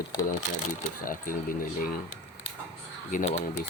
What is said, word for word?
ko lang siya dito sa aking biniling ginawang disc.